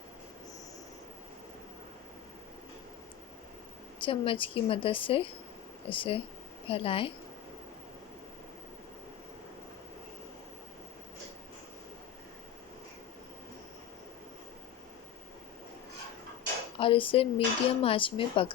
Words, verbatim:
चम्मच की मदद से इसे फैलाएं। और इसे मीडियम आंच में पकाएं।